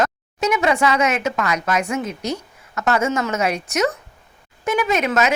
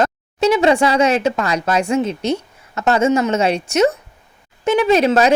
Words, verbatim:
പിന്നെ പ്രസാദമായിട്ട് പാൽപ്പായസം കിട്ടി. അപ്പോൾ അതും നമ്മൾ കഴിച്ചു. പിന്നെ പെരുമ്പാവൂർ